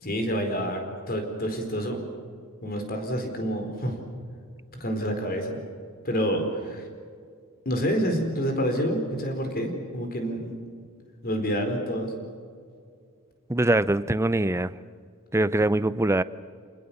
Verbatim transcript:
Sí, se baila todo, todo chistoso. Unos pasos así como tocándose la cabeza. Pero no sé, se- ¿no se pareció? ¿Quién sabe por qué? Como que mm, lo olvidaron todos. Pues la verdad no tengo ni idea. Creo que era muy popular.